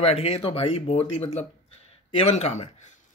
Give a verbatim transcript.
बैठ गए तो भाई बहुत ही मतलब एवन काम है।